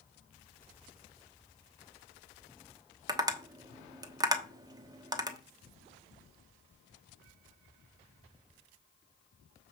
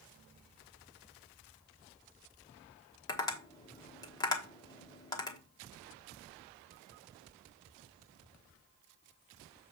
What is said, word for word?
(no speech)